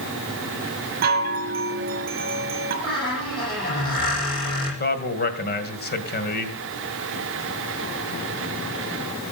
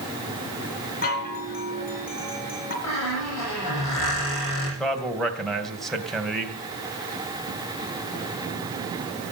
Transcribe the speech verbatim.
God will recognize it, said Kennedy.